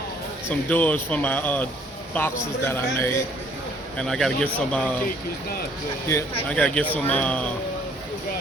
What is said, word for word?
some doors for my uh, boxes that I made, and I got to get some. Uh, yeah, I got to get some. Uh,